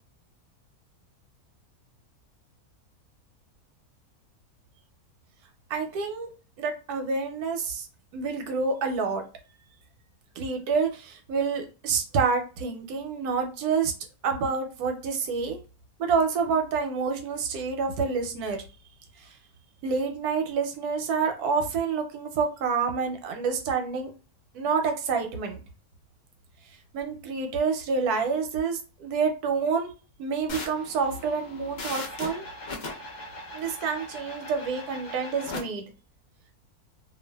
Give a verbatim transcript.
I think that awareness will grow a lot. Creator will start thinking not just about what they say, but also about the emotional state of the listener. Late night listeners are often looking for calm and understanding, not excitement. When creators realize this, their tone may become softer and more thoughtful. This can change the way content is made.